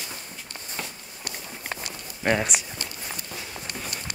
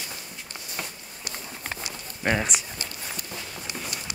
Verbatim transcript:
Merci.